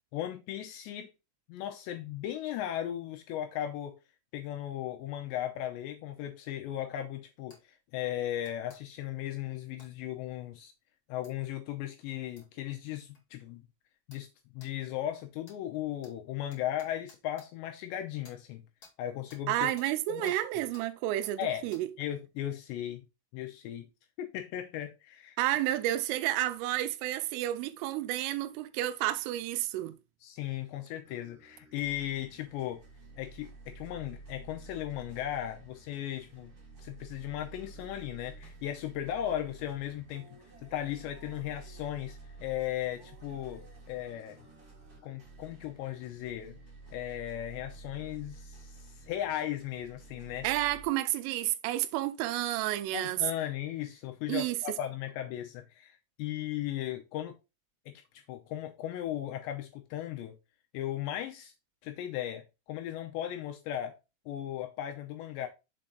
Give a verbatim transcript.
One Piece, nossa, é bem raro os que eu acabo pegando o, o mangá pra ler. Como eu falei pra você, eu acabo, tipo, é, assistindo mesmo os vídeos de alguns, alguns YouTubers que, que eles diz, tipo, des, desossa tudo o, o mangá, aí eles passam mastigadinho, assim. Aí eu consigo obter. Ai, mas não é a mesma coisa do É, que. eu, eu sei, eu sei. Ai, meu Deus, chega a voz, foi assim, eu me condeno porque eu faço isso. Sim, com certeza. E, tipo, é que, é que o mangá, é, quando você lê o mangá, você, tipo, você precisa de uma atenção ali, né? E é super da hora, você ao mesmo tempo, você tá ali, você vai tendo reações, é, tipo, é, como, como que eu posso dizer? É, reações reais mesmo, assim, né? É, como é que se diz? É espontâneas. Espontâneo, isso, fugiu a Isso. palavra da minha cabeça. E quando. É que, tipo, como, como eu acabo escutando, eu mais. Pra você ter ideia, como eles não podem mostrar o, a página do mangá.